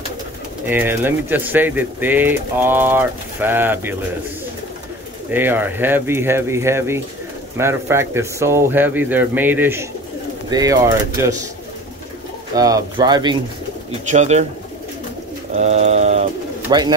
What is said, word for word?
And let me just say that they are fabulous. They are heavy, heavy, heavy. Matter of fact, they're so heavy, they're maidish. They are just uh, driving each other. Uh, right now,